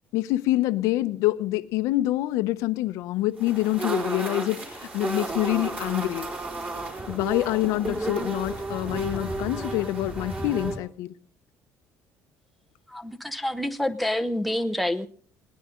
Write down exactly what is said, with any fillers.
makes me feel that they do they even though they did something wrong with me, they don't really realize it, and it makes me really angry. Why are you not that so not uh, why are you not considerate about my feelings? I feel. Uh, because probably for them being right